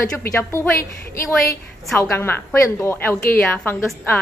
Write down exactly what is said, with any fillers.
就比较不会因为超纲嘛，会很多 algae 啊、fungus 啊。